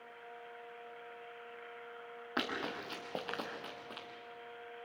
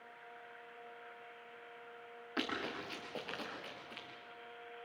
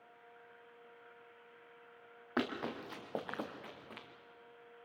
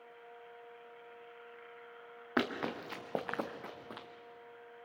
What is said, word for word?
(no speech)